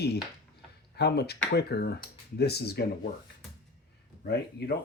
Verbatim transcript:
see how much quicker this is going to work, right? You don't